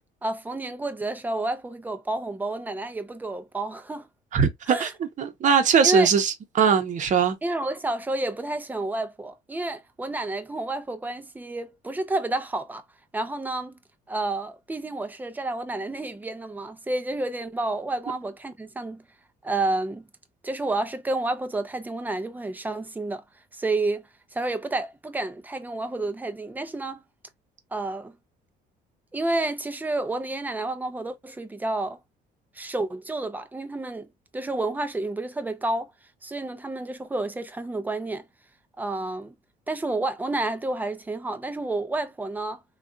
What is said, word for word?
啊，逢年过节的时候，我外婆会给我包红包，我奶奶也不给我包，那那确因为实是，嗯，你说，因为我小时候也不太喜欢我外婆，因为我奶奶跟我外婆关系不是特别的好吧。然后呢，呃，毕竟我是站在我奶奶那一边的嘛，所以就是有点把我外公外婆看成像，嗯、就是我要是跟我外婆走得太近，我奶奶就会很伤心的。所以小时候也不敢不敢太跟我外婆走得太近。但是呢，呃，因为其实我爷爷奶奶、外公外婆都属于比较守旧的吧，因为他们就是文化水平不是特别高，所以呢，他们就是会有一些传统的观念。嗯、但是我外我奶奶对我还是挺好，但是我外婆呢。